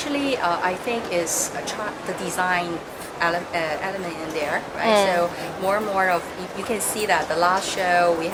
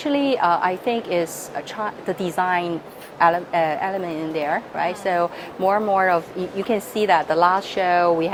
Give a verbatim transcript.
Actually, uh, I think is a chart, the design ele uh, element in there, right? Mm. So more and more of you, you can see that the last show we